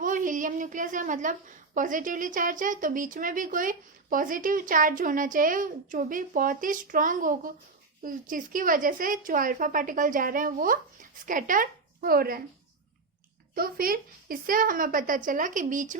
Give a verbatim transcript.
वो helium nucleus है मतलब पॉजिटिवली चार्ज है, तो बीच में भी कोई पॉजिटिव चार्ज होना चाहिए जो भी बहुत ही स्ट्रांग हो, जिसकी वजह से जो अल्फा पार्टिकल जा रहे हैं वो स्कैटर हो रहे हैं। तो फिर इससे हमें पता चला कि बीच